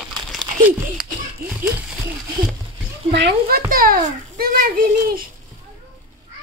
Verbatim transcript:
ভাঙবো তো তোমার জিনিস।